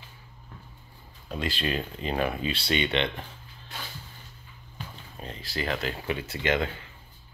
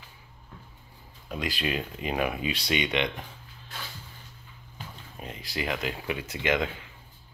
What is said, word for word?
at least you you know you see that. Yeah, you see how they put it together.